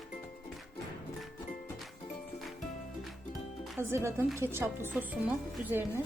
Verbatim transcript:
Hazırladığım ketçaplı sosumu üzerine